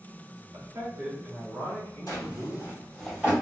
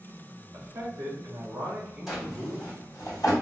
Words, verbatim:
Affected an ironic English move.